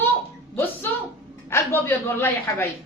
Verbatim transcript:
بصوا على الابيض والله يا حبايبي.